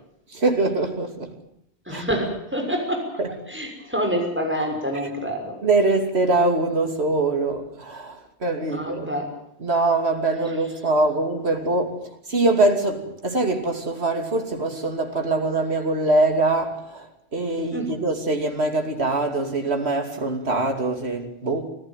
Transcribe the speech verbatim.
Onestamente non credo. Ne resterà uno solo, capito? Ah, no, vabbè, non lo so, comunque, boh. Sì, io penso, sai che posso fare? Forse posso andare a parlare con una mia collega e gli chiedo se gli è mai capitato, se l'ha mai affrontato, se, boh.